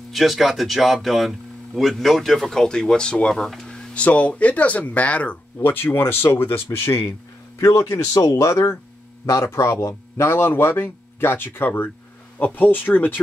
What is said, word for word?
just got the job done with no difficulty whatsoever. So it doesn't matter what you want to sew with this machine. If you're looking to sew leather, not a problem. Nylon webbing, got you covered. Upholstery material.